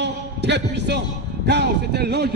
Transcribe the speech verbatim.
très puissant, car c'était l'ange